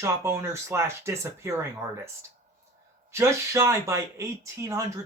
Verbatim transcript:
shop owner slash disappearing artist. Just shy by eighteen hundred